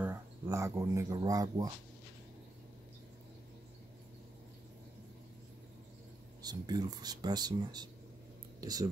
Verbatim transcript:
Lago, Nicaragua. Some beautiful specimens. This is